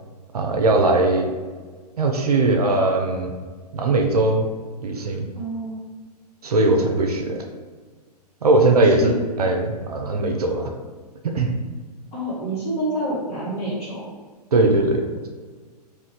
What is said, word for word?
啊、要来要去呃南美洲旅行，哦，所以我才会学。而我现在也是在啊、南美洲啊，哦，你现在在南美洲，对对对，